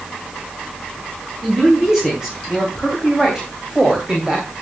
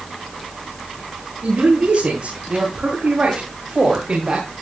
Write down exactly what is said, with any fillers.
In doing these things, they are perfectly right, for, in fact,